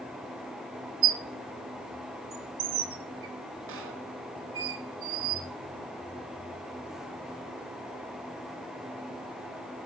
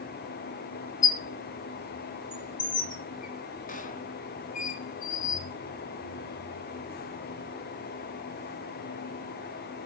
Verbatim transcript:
(no speech)